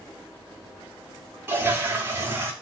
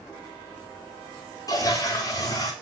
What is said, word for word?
(no speech)